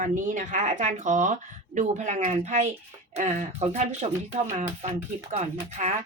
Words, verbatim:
ตอนนี้นะคะอาจารย์ขอดูพลังงานไพ่ของท่านผู้ชมที่เข้ามาฟังคลิปก่อนนะคะ